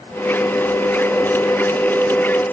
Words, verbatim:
(no speech)